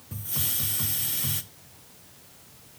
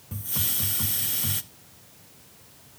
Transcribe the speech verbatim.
(no speech)